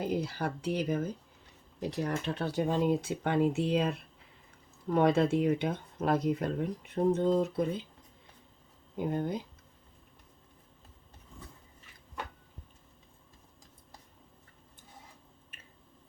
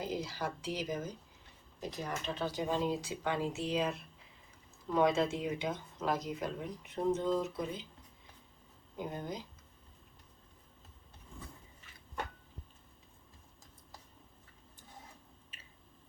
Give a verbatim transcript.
এই হাত দিয়ে এভাবে এই যে আটাটা যে বানিয়েছি পানি দিয়ে আর ময়দা দিয়ে ওইটা লাগিয়ে ফেলবেন সুন্দর করে এভাবে।